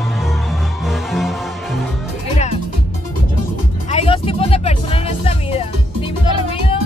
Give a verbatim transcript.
Mira, hay dos tipos de personas en esta vida.